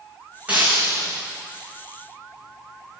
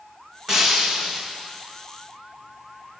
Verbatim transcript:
(no speech)